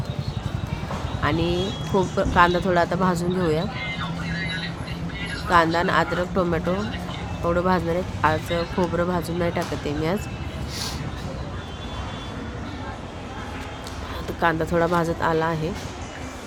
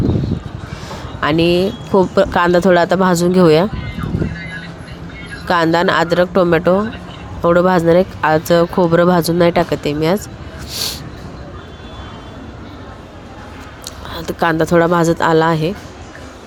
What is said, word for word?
आणि खूप कांदा थोडा आता भाजून घेऊया. कांदा आणि अद्रक टोमॅटो एवढं भाजणार आहे. आज खोबरं भाजून नाही टाकत आहे मी आज. आता कांदा थोडा भाजत आला आहे.